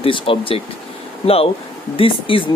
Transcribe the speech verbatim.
this object. Now this is